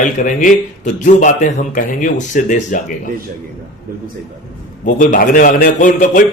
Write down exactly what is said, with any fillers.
करेंगे तो जो बातें हम कहेंगे उससे देश जागेगा देश जागेगा बिल्कुल सही बात है। वो कोई भागने भागने कोई उनका कोई